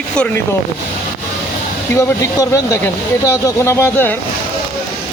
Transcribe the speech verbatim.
ঠিক করে নিতে হবে। কীভাবে ঠিক করবেন দেখেন, এটা যখন আমাদের